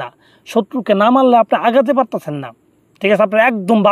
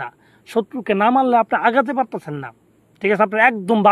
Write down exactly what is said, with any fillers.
শত্রুকে না মারলে আপনি আগাতে পারতেছেন না, ঠিক আছে? আপনার একদম